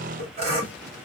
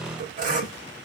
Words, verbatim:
(no speech)